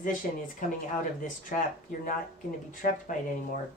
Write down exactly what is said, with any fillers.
Position is coming out of this trap. You're not going to be trapped by it anymore.